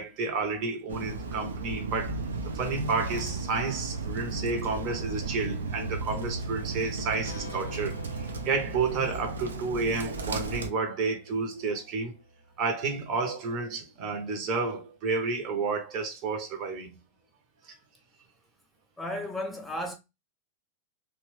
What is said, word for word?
they already own in the company. But the funny part is science students say commerce is a chill and the commerce students say science is torture. Yet both are up to two a m wondering what they choose their stream. I think all students uh, deserve bravery award just for surviving. I once asked